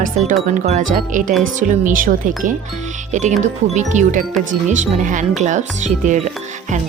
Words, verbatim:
পার্সেলটা ওপেন করা যাক। এটা এসেছিলো মিশো থেকে। এটা কিন্তু খুবই কিউট একটা জিনিস, মানে হ্যান্ড গ্লাভস, শীতের হ্যান্ড